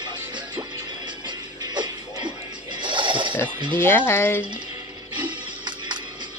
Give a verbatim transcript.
Success to the edge.